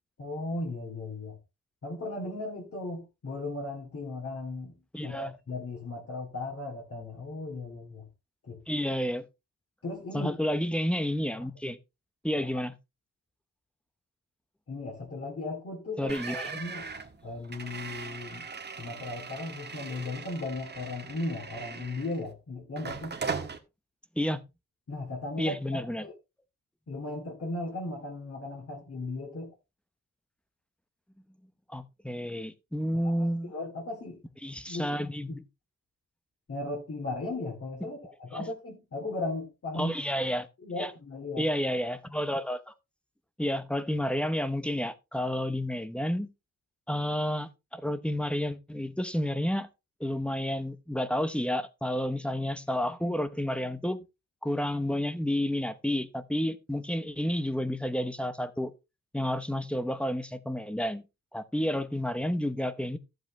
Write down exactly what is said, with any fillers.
Oh iya iya iya. Aku pernah dengar itu bolu meranti makanan yang khas Iya, dari Sumatera Utara katanya. Oh iya iya iya. Oke. iya, iya. Terus ini Salah satu lagi kayaknya ini ya, mungkin. Iya, gimana? ini ya satu lagi aku tuh Sorry, gimana? ini eh, di Sumatera Utara khususnya Medan kan banyak orang ini ya orang India ya. Ya nggak sih? Iya, Nah katanya kan iya, di sana tuh benar-benar. lumayan terkenal kan makanan makanan khas India tuh. Oke. Nah, apa sih Hmm, apa sih bisa di... yang roti Mariam ya kalau nggak salah ya atau apa sih? Aku kurang paham Oh iya, iya. ya. Iya, Nah, iya. iya, iya, iya. Tahu, tahu, tahu, tahu. Iya, roti Mariam ya mungkin ya. Kalau di Medan, eh roti Mariam itu sebenarnya lumayan, nggak tahu sih ya. Kalau misalnya setahu aku roti Mariam tuh kurang banyak diminati, tapi mungkin ini juga bisa jadi salah satu yang harus Mas coba kalau misalnya ke Medan. Tapi roti Mariam juga kayaknya